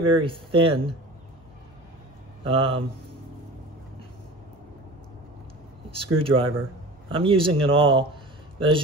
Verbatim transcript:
very thin. Um, screwdriver. I'm using an awl.